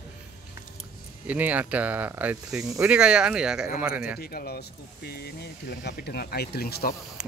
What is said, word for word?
Ini ada idling. Oh, ini kayak anu ya, kayak nah, kemarin jadi ya. Jadi kalau Scoopy ini dilengkapi dengan idling stop.